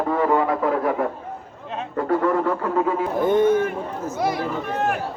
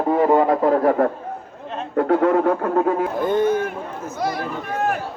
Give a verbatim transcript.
রওনা করা যাবে। একটু গরু দক্ষিণ দিকে নিয়ে